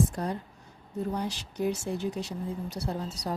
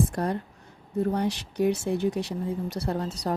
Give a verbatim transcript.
नमस्कार, दुर्वांश किड्स एज्युकेशनमध्ये तुमचं सर्वांचं स्वागत.